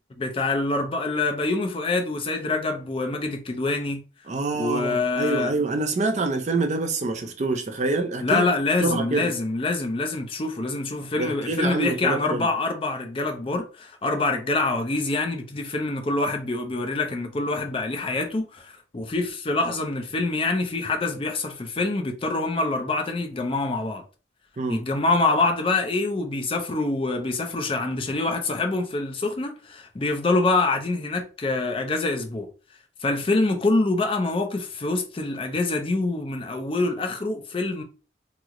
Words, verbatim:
بتاع الأربعة اللي بيومي فؤاد وسيد رجب وماجد الكدواني و اه ايوه ايوه، انا سمعت عن الفيلم ده بس ما شفتوش. تخيل، احكي لا لي لا، بسرعه لازم كده. لازم لازم لازم تشوفه، لازم تشوفه. فيلم احكي لي الفيلم عنه بيحكي كده عن بسرعه. اربع اربع رجاله كبار، اربع رجاله عواجيز يعني. بيبتدي الفيلم ان كل واحد بيو- بيوري لك ان كل واحد بقى ليه حياته. وفي في لحظه من الفيلم يعني في حدث بيحصل في الفيلم، بيضطروا هما الاربعه تاني يتجمعوا مع بعض. امم. يتجمعوا مع بعض بقى ايه، وبيسافروا بيسافروا ش- عند شاليه واحد صاحبهم في السخنة. بيفضلوا بقى قاعدين هناك آه، اجازة اسبوع. فالفيلم كله بقى مواقف في وسط الاجازة دي، ومن اوله لاخره فيلم